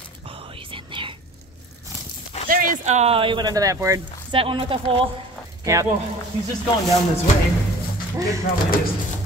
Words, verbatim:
Oh, he's in there. There he is. Oh, he went under that board. Is that one with a hole? Yeah. Well, he's just going down this way. He could probably just